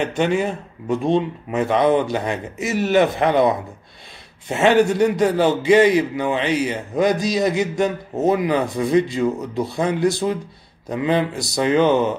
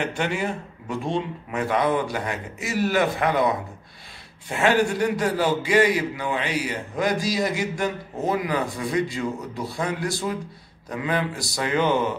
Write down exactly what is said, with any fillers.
التانية بدون ما يتعرض لحاجة إلا في حالة واحدة، في حالة اللي انت لو جايب نوعية رديئة جدا. وقلنا في فيديو الدخان الاسود تمام السيارة